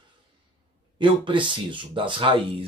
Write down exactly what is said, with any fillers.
Eu preciso das raízes